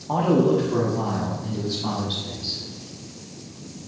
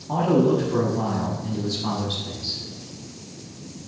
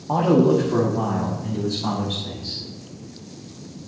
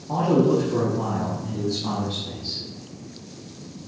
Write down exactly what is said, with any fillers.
Otto looked for a while into his father's face.